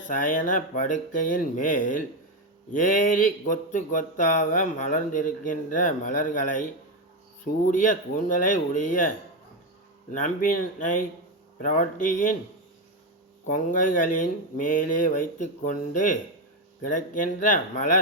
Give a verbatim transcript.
சயன படுக்கையின் மேல் ஏறி கொத்து கொத்தாக மலர்ந்திருக்கின்ற மலர்களை சூடிய கூந்தலை உடைய நம்பினை பிராட்டியின் கொங்கைகளின் மேலே வைத்து கொண்டு கிடக்கின்ற மலர்